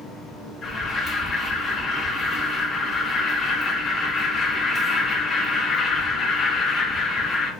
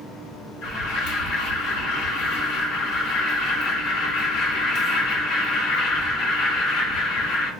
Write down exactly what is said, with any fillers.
(no speech)